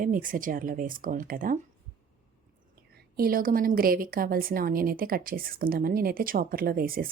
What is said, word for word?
Mixer జార్లో వేసుకోవాలి కదా. ఈలోగా మనం గ్రేవీకి కావాల్సిన ఆనియన్ అయితే కట్ చేసుకుందామని నేనైతే చాపర్లో వేసేసుకున్నాను.